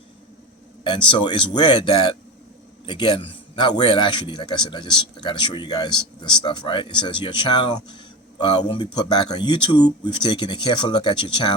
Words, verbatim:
And so it's weird that, again, not weird actually, like I said, I just I got to show you guys this stuff, right? It says your channel uh, won't be put back on YouTube. We've taken a careful look at your channel